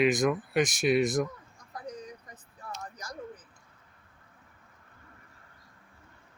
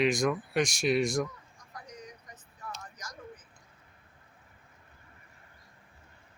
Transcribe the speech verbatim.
sceso, è sceso.